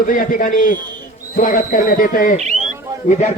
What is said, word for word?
या ठिकाणी स्वागत करण्यात येत आहे विद्यार्थी